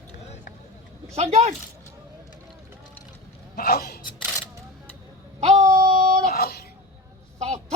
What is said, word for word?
Sanggan! Out!